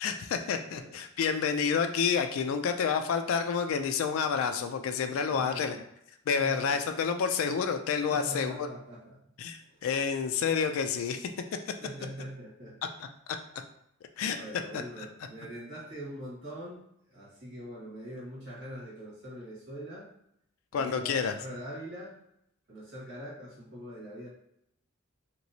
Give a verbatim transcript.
Bienvenido aquí. Aquí nunca te va a faltar, como quien dice, un abrazo, porque siempre lo vas a tener. De verdad, eso te lo por seguro, te lo aseguro. En serio que sí. Bueno, Oliver, me orientaste un montón, así que bueno, me dieron muchas ganas de conocer Venezuela, de Cuando viajar quieras. a Ávila, conocer Caracas, un poco de la vida